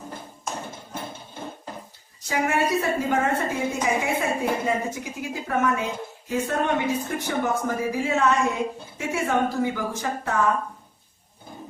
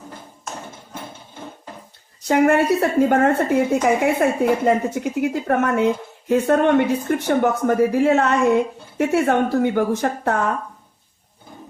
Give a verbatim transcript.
शेंगदाण्याची चटणी बनवण्यासाठी येथे काय काय साहित्य घेतले आणि त्याचे किती किती प्रमाण आहे हे सर्व मी डिस्क्रिप्शन बॉक्स मध्ये दिलेलं आहे, तेथे जाऊन तुम्ही बघू शकता.